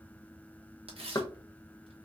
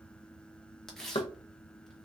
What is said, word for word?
(no speech)